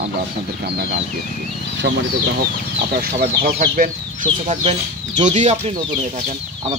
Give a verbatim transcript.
আমরা আপনাদেরকে আমরা গাল দিয়ে থাকি। সম্মানিত গ্রাহক, আপনারা সবাই ভালো থাকবেন, সুস্থ থাকবেন। যদি আপনি নতুন হয়ে থাকেন আমাদের